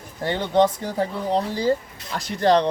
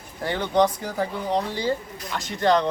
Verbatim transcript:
এগুলো গছ কিনে থাকবে অনলি আশি টাকা।